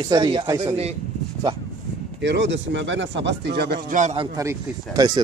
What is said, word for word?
قيصرية قيصرية صح. هيرودس ما بنى سباسطي جاب حجار عن طريق قيصر.